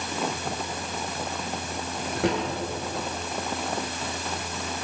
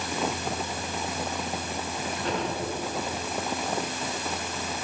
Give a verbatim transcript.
(no speech)